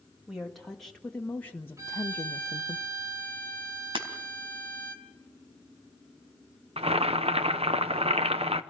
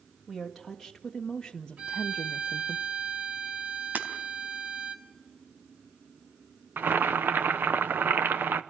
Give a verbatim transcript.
We are touched with emotions of tenderness and com-